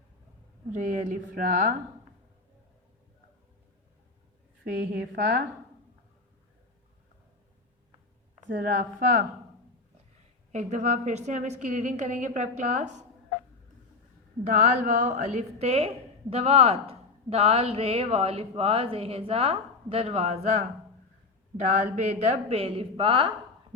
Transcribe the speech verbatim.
रे अलिफ रा, फे हे फा, ज़राफ़ा। एक दफ़ा फिर से हम इसकी रीडिंग करेंगे प्रेप क्लास। दाल वाव अलिफ ते दवात, दाल रे वाव अलिफ वा ज़े ज़ा दरवाज़ा, दाल बे दब बे अलिफ बा